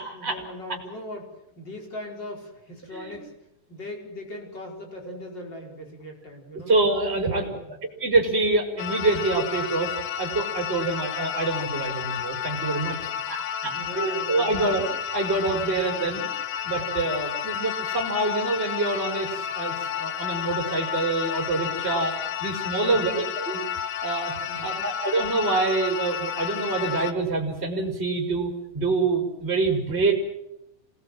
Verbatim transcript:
Now, now you know what? These kinds of histrionics, they they can cost the passengers their life basically at times. You know. So uh, uh, immediately, immediately after it was, I, to- I told him I, I don't want to ride anymore. Thank you very much. So I got off, I got off there and then, but, uh, but somehow you know when you're on a s- as, uh, on a motorcycle, auto rickshaw, these smaller vehicles, uh, uh, I don't know why uh, I don't know why the drivers have this tendency to do very brave